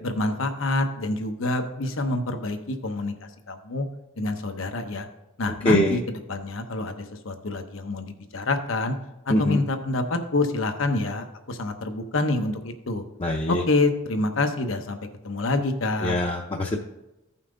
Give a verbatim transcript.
bermanfaat dan juga bisa memperbaiki komunikasi kamu dengan saudara ya. Nah, nanti Oke. ke depannya kalau ada sesuatu lagi yang mau dibicarakan atau Mhm. minta pendapatku silakan ya. Aku sangat terbuka nih untuk itu. Baik. Oke, terima kasih dan sampai ketemu lagi, Ya, Kak. makasih